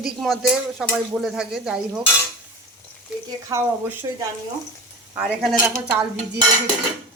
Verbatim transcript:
দিক মতে সবাই বলে থাকে। যাই হোক, কে কে খাও অবশ্যই জানিও। আর এখানে দেখো চাল ভিজিয়ে রেখেছি,